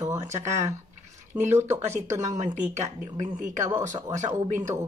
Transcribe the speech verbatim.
to. At saka, niluto kasi ito ng mantika. Mantika ba? O sa, o sa oven to.